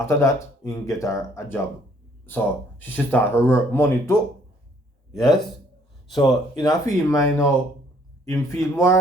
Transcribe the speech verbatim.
After that, he can get her a job. So she should start her work money too. Yes? So in a feel mind now, him feel more